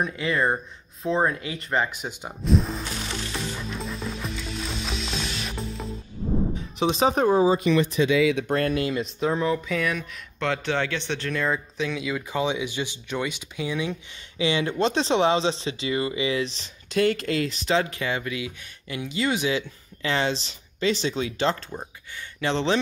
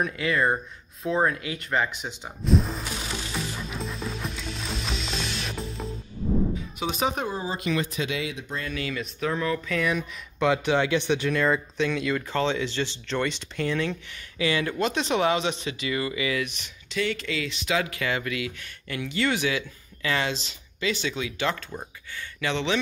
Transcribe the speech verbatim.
air for an H V A C system. So the stuff that we're working with today, the brand name is Thermopan, but uh, I guess the generic thing that you would call it is just joist panning. And what this allows us to do is take a stud cavity and use it as basically ductwork. Now the limit